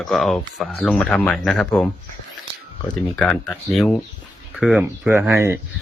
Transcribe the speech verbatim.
แล้วก็เอาฝาลงมาทำใหม่นะครับผมก็จะมีการตัดนิ้วเพิ่มเพื่อให้